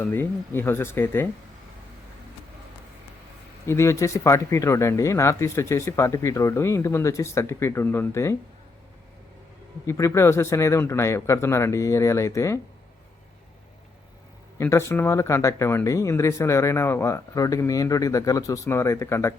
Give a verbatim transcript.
ఉంది ఈ హౌసెస్కి అయితే. ఇది వచ్చేసి ఫార్టీ ఫీట్ రోడ్ అండి. నార్త్ ఈస్ట్ వచ్చేసి ఫార్టీ ఫీట్ రోడ్డు, ఇంటి ముందు వచ్చేసి థర్టీ ఫీట్ ఉంటుంది. ఇప్పుడిప్పుడే హౌసెస్ అనేది ఉంటున్నాయి, కడుతున్నారండి ఈ ఏరియాలో అయితే. ఇంట్రెస్ట్ ఉన్న వాళ్ళు కాంటాక్ట్ అవ్వండి. ఇంద్రేశ్యంలో ఎవరైనా రోడ్డుకి మెయిన్ రోడ్డుకి దగ్గరలో చూస్తున్న వారు అయితే కాంటాక్ట్